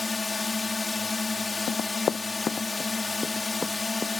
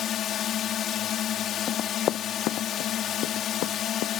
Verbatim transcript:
(no speech)